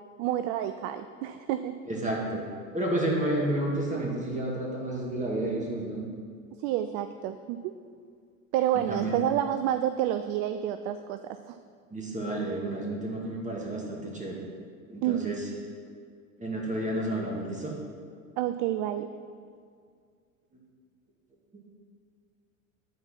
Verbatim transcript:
muy radical. Exacto. Pero pues el, Nue- el Nuevo Testamento sí ya trata más es de la vida de Jesús, ¿no? Sí, exacto. Ujú. Pero En bueno, después cambio, hablamos más de teología y de otras cosas. listo, dale de una, es un tema que me parece bastante chévere. Ujú. Entonces, en otro día nos hablamos, ¿listo? Ok, vale.